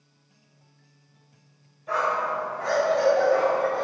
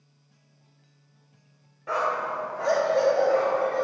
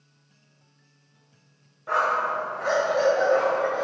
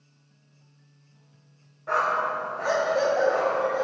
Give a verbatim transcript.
(no speech)